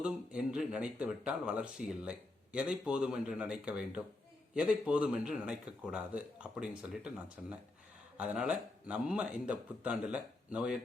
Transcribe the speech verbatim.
போதும் என்று நினைத்து விட்டால் வளர்ச்சி இல்லை. எதை போதும் என்று நினைக்க வேண்டும், எதை போதும் என்று நினைக்கக்கூடாது அப்படின்னு சொல்லிட்டு நான் சொன்னேன். அதனால் நம்ம இந்த புத்தாண்டில் நோயற்ற